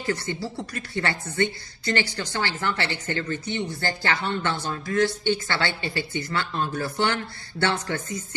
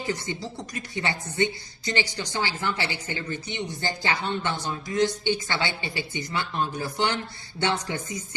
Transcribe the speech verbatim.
que c'est beaucoup plus privatisé qu'une excursion, exemple, avec Celebrity, où vous êtes quarante dans un bus et que ça va être effectivement anglophone. Dans ce cas-ci,